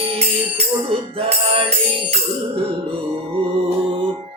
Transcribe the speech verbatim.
கொடுத்தாளை சொல்லு